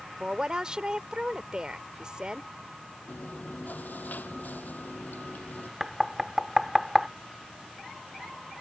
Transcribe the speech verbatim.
Well, what else should I have thrown it there? He said.